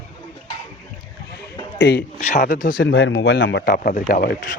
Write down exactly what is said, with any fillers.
এই শাহাদাত হোসেন ভাইয়ের মোবাইল নাম্বারটা আপনাদেরকে আবার একটু